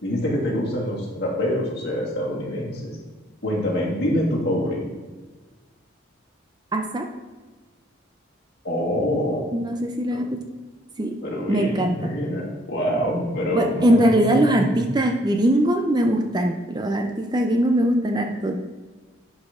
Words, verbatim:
Dijiste que te gustan los raperos, o sea, estadounidenses. Cuéntame, dime tu favorito. Asa, Oh, no sé si lo has escuchado. Sí, pero me bien, encanta. mira, wow, Bueno, pero en realidad los artistas gringos me gustan, los artistas gringos me gustan harto.